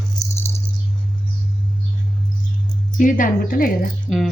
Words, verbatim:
ఇది దాని బుట్టలే కదా.